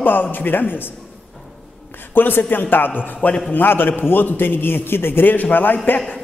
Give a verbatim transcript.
balde, vira a mesa. Quando você é tentado, olha para um lado, olha para o outro, não tem ninguém aqui da igreja, vai lá e peca.